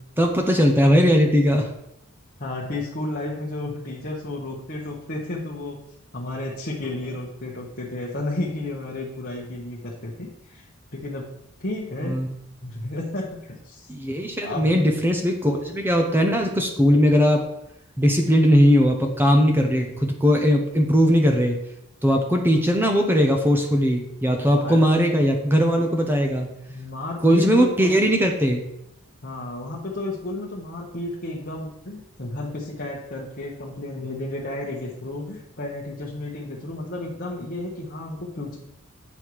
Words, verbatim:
तब पता चलता है भाई रियलिटी का। हाँ कि स्कूल लाइफ में जो टीचर्स वो रोकते टोकते थे तो वो हमारे अच्छे के लिए रोकते टोकते थे, ऐसा नहीं कि हमारे बुराई के लिए करते थे। लेकिन अब ठीक है। यही शायद मेन डिफरेंस भी कॉलेज में क्या होता है ना, कुछ स्कूल में अगर आप डिसिप्लिन नहीं हो, आप काम नहीं कर रहे, खुद को इम्प्रूव नहीं कर रहे, तो आपको टीचर ना वो करेगा फोर्सफुली, या तो आपको मारेगा या घर वालों को बताएगा। कॉलेज में वो केयर ही नहीं करते। हाँ वहाँ पे तो स्कूल में तो मार पीट के एकदम घर पे शिकायत करके कंप्लेन दे देंगे डायरी के थ्रू, पेरेंट टीचर्स मीटिंग के थ्रू, मतलब एकदम ये है कि हाँ हमको फ्यूचर